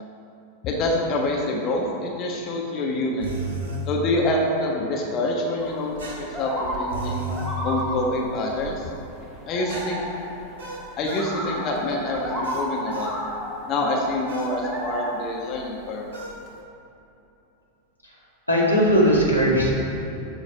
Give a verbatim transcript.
It doesn't erase the growth, it just shows you're human. So do you ever feel discouraged when you notice yourself repeating outgoing patterns? I used to think I used to think that meant I was improving a lot. Now I see more as part of the learning curve. I do feel discouraged